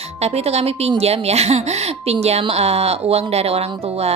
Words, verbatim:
tapi itu kami pinjam ya, pinjam uh, uang dari orang tua.